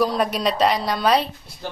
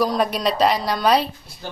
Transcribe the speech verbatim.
kung naginataan na may